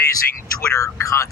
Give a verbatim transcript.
amazing Twitter content.